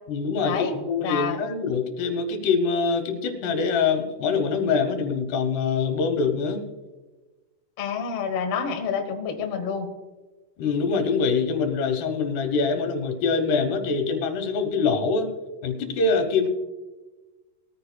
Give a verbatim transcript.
Ừm, đúng rồi, cái Đấy, thì nó là được thêm, ơ, cái kim, ơ, kim chích ha để, ơ, mỗi lần mà nó mềm á thì mình còn, ờ, bơm được nữa. à, là nói hãng người ta chuẩn bị cho mình luôn. Ừm, đúng rồi, chuẩn bị cho mình rồi xong mình, à, về á mỗi lần mà chơi mềm á thì trên banh nó sẽ có một cái lỗ á, bạn chích cái, ơ, kim